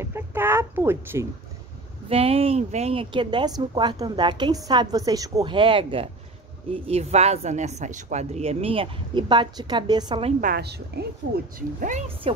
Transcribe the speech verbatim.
Vem pra cá, Putin. Vem, vem, aqui é décimo quarto andar. Quem sabe você escorrega e, e vaza nessa esquadria minha e bate de cabeça lá embaixo. Hein, Putin? Vem, seu